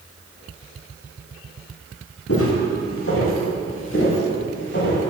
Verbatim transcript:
You